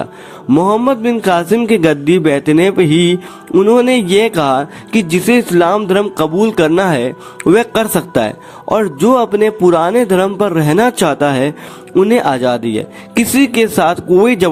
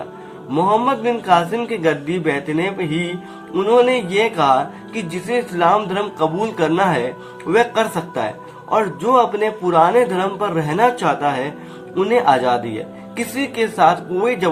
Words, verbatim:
मोहम्मद बिन कासिम के गद्दी बैठने पर ही उन्होंने ये कहा कि जिसे इस्लाम धर्म कबूल करना है वह कर सकता है और जो अपने पुराने धर्म पर रहना चाहता है उन्हें आज़ादी है। किसी के साथ कोई